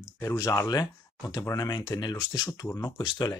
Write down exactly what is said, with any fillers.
per usarle contemporaneamente nello stesso turno, questo è